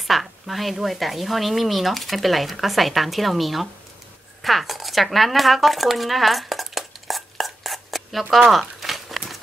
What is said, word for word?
ศาสตร์มาให้ด้วยแต่ยี่ห้อนี้ไม่มีเนาะไม่เป็นไรก็ใส่ตามที่เรามีเนาะค่ะจากนั้นนะคะก็คนนะคะแล้วก็